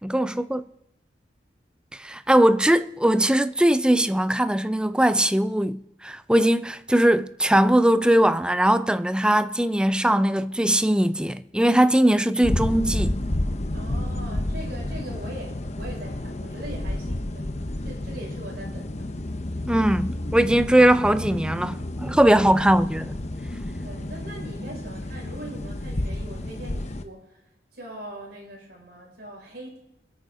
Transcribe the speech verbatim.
你跟我说过。哎，我之我其实最最喜欢看的是那个《怪奇物语》，我已经就是全部都追完了，然后等着它今年上那个最新一节，因为它今年是最终季。哦，这个这个我也我也在看，我觉得也还行，这这个也是我在等的。嗯，我已经追了好几年了，特别好看，我觉得。对，那那你应该喜欢看，如果你喜欢看悬疑，我推荐你一部叫那个什么叫黑